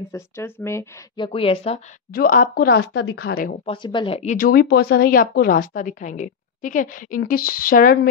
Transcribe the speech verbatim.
Ancestors में या कोई ऐसा जो आपको रास्ता दिखा रहे हो, पॉसिबल है ये जो भी पर्सन है ये आपको रास्ता दिखाएंगे, ठीक है। इनकी शरण